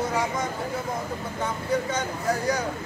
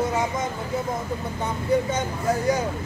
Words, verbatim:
Harapan mencoba untuk menampilkan gaya